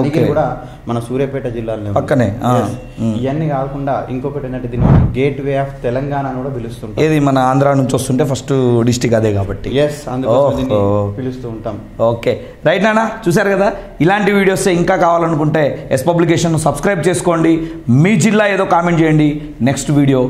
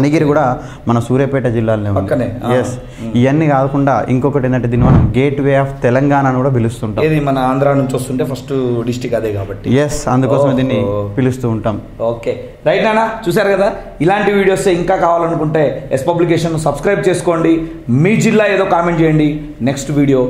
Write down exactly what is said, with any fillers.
అన్నగిరి కూడా మన సూర్యాపేట జిల్లాలో పక్కనే. ఇవన్నీ కాకుండా ఇంకొకటి ఏంటంటే దీని గేట్ వే ఆఫ్ తెలంగాణ అని కూడా పిలుస్తుంటాం. ఇది మన ఆంధ్ర నుంచి వస్తుంటే ఫస్ట్ డిస్టిక్ అదే కాబట్టి ఎస్ అందుకోసం దీన్ని పిలుస్తూ ఉంటాం. ఓకే రైట్ నాన్న, చూసారు కదా, ఇలాంటి వీడియోస్ ఇంకా కావాలనుకుంటే ఎస్ పబ్లికేషన్ సబ్స్క్రైబ్ చేసుకోండి. మీ జిల్లా ఏదో కామెంట్ చేయండి, నెక్స్ట్ వీడియో